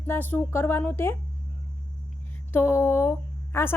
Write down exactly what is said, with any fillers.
શું કરવાનું તે તો આ